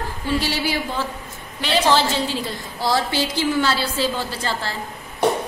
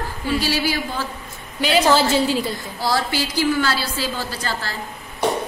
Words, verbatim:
उनके लिए भी बहुत मेरे बहुत जल्दी निकलते हैं और पेट की बीमारियों से बहुत बचाता है।